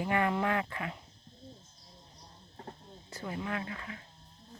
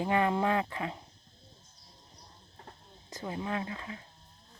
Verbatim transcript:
งามมากค่ะสวยมากนะคะ